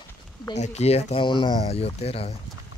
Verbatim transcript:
Aquí está una yotera. ¿eh?